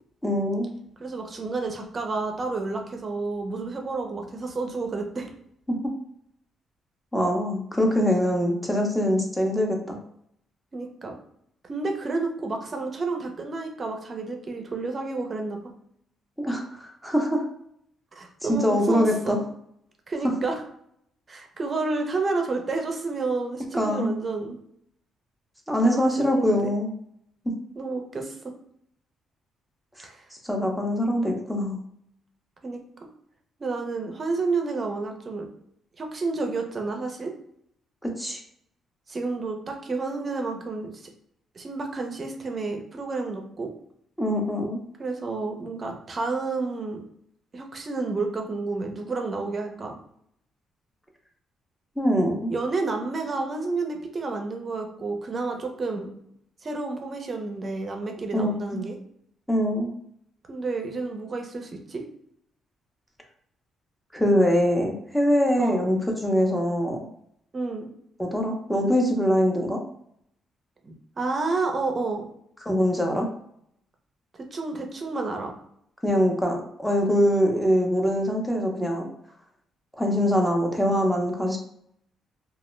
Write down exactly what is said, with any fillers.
음. 그래서 막 중간에 작가가 따로 연락해서 뭐 좀 해보라고 막 대사 써주고 그랬대. 아, 그렇게 되면 제작진은 진짜 힘들겠다. 그니까. 근데 그래놓고 막상 촬영 다 끝나니까 막 자기들끼리 돌려사귀고 그랬나 봐. 진짜 너무 무서웠어. 억울하겠다. 그니까. 그거를 카메라 절대 해줬으면 시청자들 그러니까 완전 안에서 웃기는데. 하시라고요. 너무 웃겼어. 진짜 나가는 사람도 있구나. 그니까. 근데 나는 환승연애가 워낙 좀 혁신적이었잖아, 사실. 그치. 지금도 딱히 환승연애만큼 시- 신박한 시스템의 프로그램은 없고. 응, 응. 그래서 뭔가 다음 혁신은 뭘까 궁금해. 누구랑 나오게 할까? 음, 연애 남매가 환승연애 피디가 만든 거였고 그나마 조금 새로운 포맷이었는데 남매끼리 응, 나온다는 게. 응. 근데 이제는 뭐가 있을 수 있지? 그 외에 해외 어, 연표 중에서 응. 뭐더라? 러브 이즈 블라인드인가? 아, 어, 어. 그거 뭔지 알아? 대충 대충만 알아. 그냥 그러니까 얼굴을 모르는 상태에서 그냥 관심사나 뭐 대화만